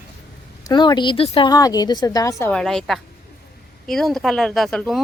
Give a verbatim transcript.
ನೋಡಿ ಇದು ಸಹ ಹಾಗೆ, ಇದು ಸಹ ದಾಸವಾಳ ಆಯಿತಾ. ಇದೊಂದು ಕಲರ್ ದಾಸವಾಳ ತುಂಬ